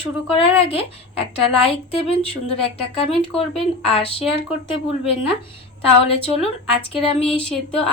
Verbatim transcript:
শুরু করার আগে একটা লাইক দেবেন, সুন্দর একটা কমেন্ট করবেন আর শেয়ার করতে ভুলবেন না। তাহলে চলুন আজকের আমি এই সেদ্ধ